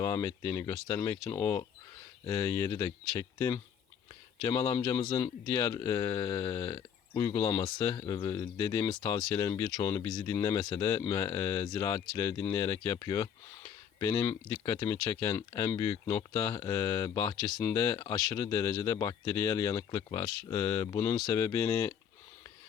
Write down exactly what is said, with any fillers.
devam ettiğini göstermek için o e, yeri de çektim. Cemal amcamızın diğer e, uygulaması, e, dediğimiz tavsiyelerin birçoğunu bizi dinlemese de e, ziraatçileri dinleyerek yapıyor. Benim dikkatimi çeken en büyük nokta e, bahçesinde aşırı derecede bakteriyel yanıklık var. E, bunun sebebini